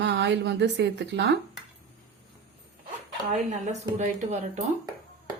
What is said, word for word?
Oil வந்து சேர்த்துக்கலாம். Oil நல்லா சூடாயிட்டு வரட்டும்.